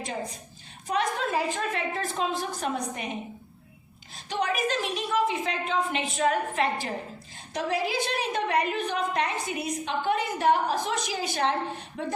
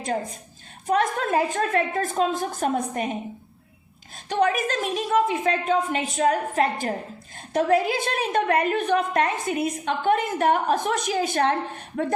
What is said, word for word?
Factors. First तो natural factors को हम सब समझते हैं। तो what is the meaning of effect of natural factor? The variation in the values of time series occur in the association with